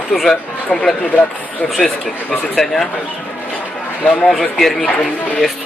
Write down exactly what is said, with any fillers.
Tu, że kompletny brak we wszystkich. Wysycenia. No może w pierniku jest